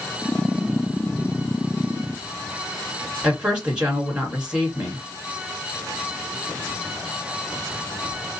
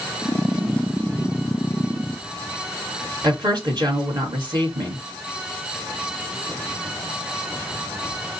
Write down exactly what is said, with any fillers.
At first the general would not receive me.